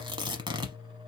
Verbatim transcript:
(no speech)